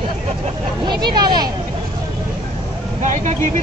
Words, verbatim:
घी भी डाले। गाय का घी भी